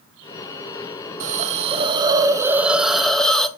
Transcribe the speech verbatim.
(no speech)